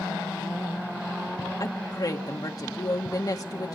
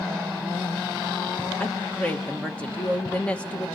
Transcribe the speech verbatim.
I pray converted you, O the nest to which